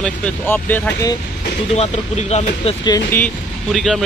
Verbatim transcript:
express off day থাকে শুধুমাত্র Kurigram express ট্রেনটি কুড়িগ্রাম